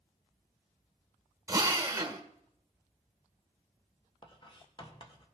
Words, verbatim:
(no speech)